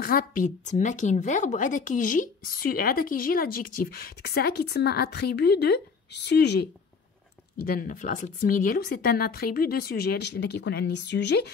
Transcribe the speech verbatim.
رابيد تما كاين فيرب وعاد كيجي سو عاد كيجي لادجيكتيف ديك الساعه كيتسمى اتريبيو دو سوجي. اذا في الاصل التسميه ديالو سي ان اتريبيو دو سوجي. علاش؟ لان كيكون عندي سوجي